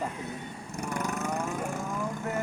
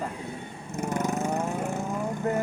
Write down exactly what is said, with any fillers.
Oh,